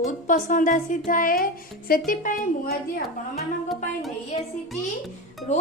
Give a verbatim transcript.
बहुत पसंद आसी थाए। सेति पई मु आजि आपण मानक पई नै आसी कि